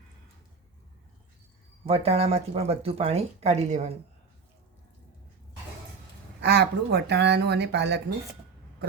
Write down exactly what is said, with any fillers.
વટાણામાંથી પણ બધું પાણી કાઢી લેવાનું. આ આપણું વટાણાનું અને પાલકનું